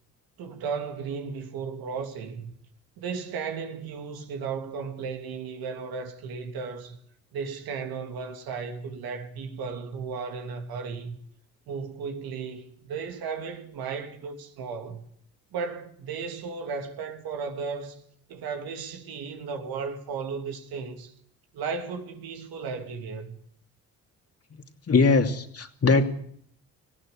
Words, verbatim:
to turn green before crossing. They stand in queues without complaining, even on escalators. They stand on one side to let people who are in a hurry move quickly. This habit might look small, but they show respect for others. If every city in the world followed these things, life would be peaceful everywhere. Yes, that